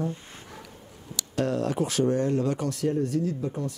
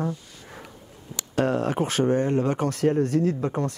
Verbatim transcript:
euh, à Courchevel, vacanciel, Zénith vacanciel.